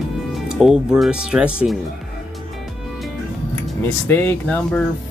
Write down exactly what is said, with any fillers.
Overstressing. Mistake number